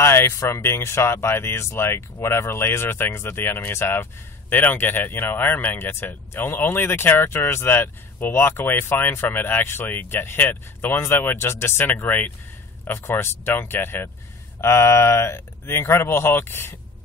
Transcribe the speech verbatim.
die from being shot by these, like, whatever laser things that the enemies have. They don't get hit. You know, Iron Man gets hit. Only the characters that will walk away fine from it actually get hit. The ones that would just disintegrate, of course, don't get hit. Uh, the Incredible Hulk